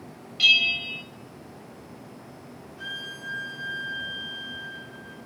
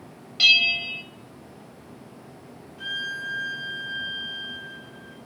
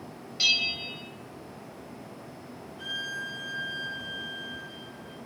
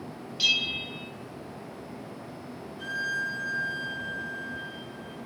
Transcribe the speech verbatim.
(no speech)